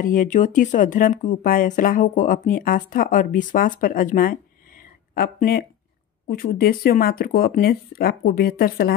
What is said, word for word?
है। ज्योतिष और धर्म के उपाय सलाहों को अपनी आस्था और विश्वास पर आजमाएं। अपने कुछ उद्देश्यों मात्र को अपने आपको बेहतर सलाह